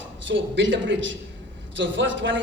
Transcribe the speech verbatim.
So build a bridge. So the first one is